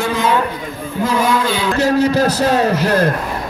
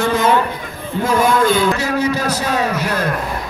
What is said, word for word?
Moraes, Danita Sérgio.